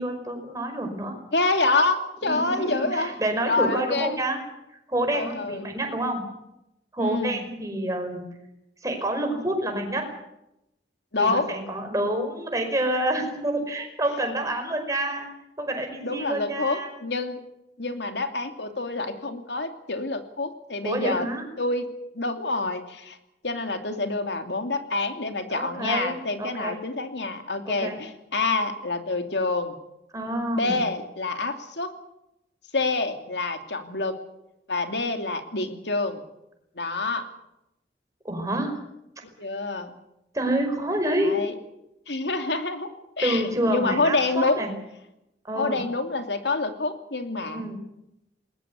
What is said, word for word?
Tôi tôi cũng nói được nữa. Nghe vậy? Trời ơi dữ vậy. Để nói thử coi đúng không nhá. Hố đen thì mạnh nhất đúng không? Hố ừ. đen thì uh, sẽ có lực hút là mạnh nhất. Đó sẽ có đúng đấy chưa? Không cần đáp án luôn nha. Không cần a bê xê đúng là luôn lực nha. Hút nhưng nhưng mà đáp án của tôi lại không có chữ lực hút thì bây Ủa giờ tôi đúng rồi. Cho nên là tôi sẽ đưa vào bốn đáp án để mà chọn okay. nha, xem okay. cái nào chính xác nha. Ok. okay. A là từ trường. Oh. B là áp suất. C là trọng lực và D là điện trường. Đó. Ủa? Chưa? Trời ơi, khó vậy. Từ trường nhưng mà hố đen đúng. Hố đen đúng là sẽ có lực hút nhưng mà ừ.